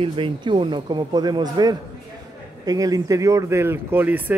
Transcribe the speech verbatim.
dos mil veintiuno. Como podemos ver, en el interior del Coliseo